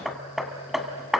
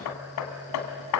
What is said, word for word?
(no speech)